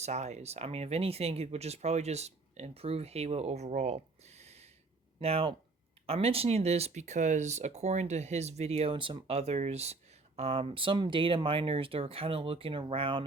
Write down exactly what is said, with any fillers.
size. I mean, if anything, it would just probably just improve Halo overall. Now, I'm mentioning this because according to his video and some others, um, some data miners, they were kind of looking around